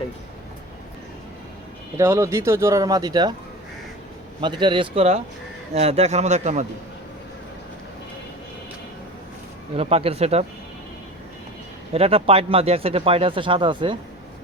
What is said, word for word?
এটা হলো দ্বিতীয় জোড়ার মাদিটা, মাদিটা রেস করা দেখার মতো একটা মাদি। এগুলো পাকের সেট আপ। এটা একটা পাইট মাদি, এক সাইডে পাইট আছে, সাদা আছে।